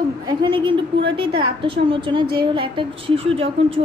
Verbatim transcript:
এখানে কিন্তু পুরোটাই তার আত্মসমালোচনা, যে হলো একটা শিশু যখন